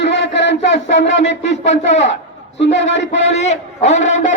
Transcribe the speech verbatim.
संग्राम एकतीस पंचावन्न सुंदर गाडी पळवली ऑलराऊंडर